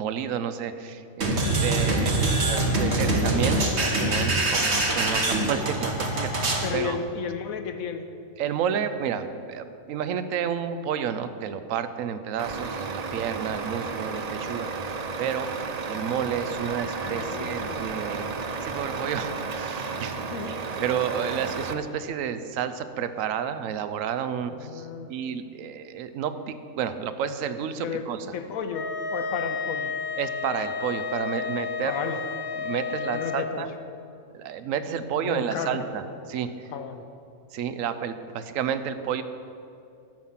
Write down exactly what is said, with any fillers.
molido, no sé, este, de cerezamiento, pero ¿y el mole qué tiene? El mole, mira, imagínate un pollo, ¿no? Que lo parten en pedazos, la pierna, el muslo, la pechuga, pero el mole es una especie de... sí, pobre pollo. Pero es una especie de salsa preparada, elaborada, un, y eh, no pic, bueno, la puedes hacer dulce o picosa. ¿De pollo o es para el pollo? Es para el pollo, para me- meter, Vale, metes la no es de salsa, pollo. la- metes el pollo en Con la carne. salsa, sí, Ah, vale. sí, la- el- básicamente el pollo